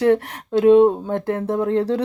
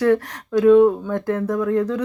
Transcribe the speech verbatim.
ഒരു മറ്റേ എന്താ പറയുക ഇതൊരു